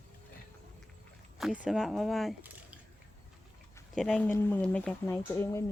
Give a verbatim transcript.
วิศวะว่าว่าจะได้เงินหมื่นมาจากไหนตัวเองไม่มี